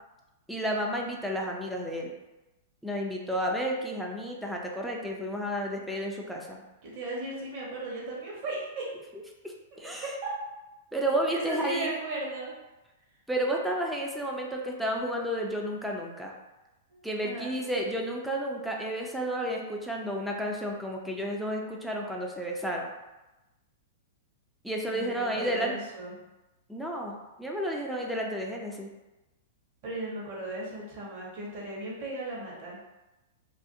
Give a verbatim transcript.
y la mamá invita a las amigas de él. Nos invitó a Belkis, a mí, a Tacorre, que fuimos a despedir en su casa. Yo te iba a decir, sí me acuerdo, yo también fui. Pero vos viste ahí. Sí me acuerdo. Pero vos estabas en ese momento en que estaban jugando de Yo Nunca Nunca. Que Belkis dice, yo nunca nunca he besado a alguien escuchando una canción como que ellos dos escucharon cuando se besaron. Y eso lo dijeron ahí delante. No, ya me lo dijeron ahí delante de Génesis. Pero yo no me acuerdo de eso, chama. Yo estaría bien pegada a la mata.